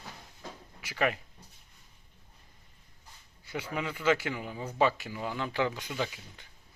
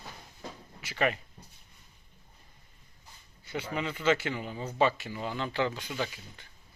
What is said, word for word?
Чекай. Щось мене туди кинуло, ми в бак кинуло, а нам треба сюди кинути.